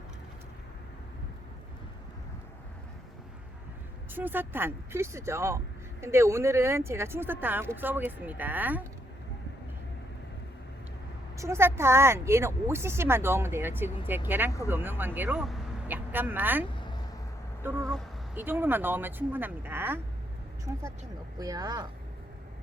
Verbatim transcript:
충사탄 필수죠. 근데 오늘은 제가 충사탄을 꼭 써보겠습니다. 충사탄 얘는 오 씨씨만 넣으면 돼요. 지금 제 계량컵이 없는 관계로 약간만 또르륵 이 정도만 넣으면 충분합니다. 충사탄 넣고요.